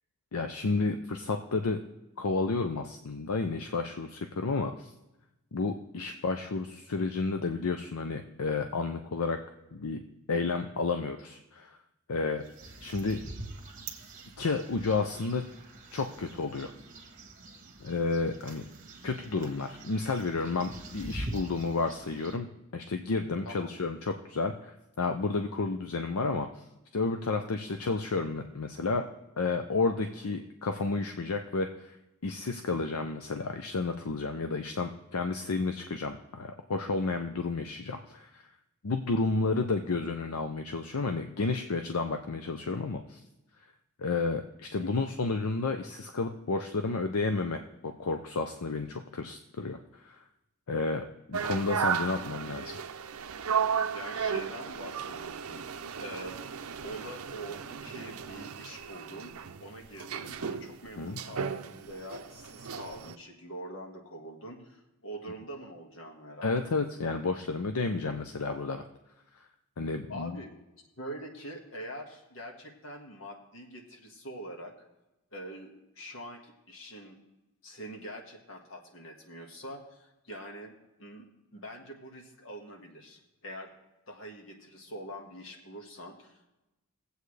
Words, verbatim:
Ya şimdi fırsatları kovalıyorum aslında. Yine iş başvurusu yapıyorum ama bu iş başvurusu sürecinde de biliyorsun hani e, anlık olarak bir eylem alamıyoruz. E, Şimdi iki ucu aslında çok kötü oluyor. E, Hani kötü durumlar. Misal veriyorum, ben bir iş bulduğumu varsayıyorum. İşte girdim, Tamam. çalışıyorum, çok güzel. Ha, burada bir kurulu düzenim var ama işte öbür tarafta işte çalışıyorum me- mesela. E, oradaki kafam uyuşmayacak ve işsiz kalacağım mesela. İşten atılacağım ya da işten kendi isteğimle çıkacağım. E, hoş olmayan bir durum yaşayacağım. Bu durumları da göz önüne almaya çalışıyorum. Hani geniş bir açıdan bakmaya çalışıyorum ama ee, işte bunun sonucunda işsiz kalıp borçlarımı ödeyememe o korkusu aslında beni çok tırsıtırıyor. Ee, bu konuda sence ne yapmam lazım? Yani şundan bahsedeyim. Ee, orada o iki bir iş buldun, ona girdin, çok memnun Hı? kalmadın veya işsiz kaldın bir şekilde oradan da kovuldun. O durumda ne olacağını merak Evet, evet, ediyorum. yani borçlarımı ödeyemeyeceğim mesela burada ben. Hani Abi şöyle ki eğer gerçekten maddi getirisi olarak e, şu anki işin seni gerçekten tatmin etmiyorsa yani m, bence bu risk alınabilir. Eğer daha iyi getirisi olan bir iş bulursan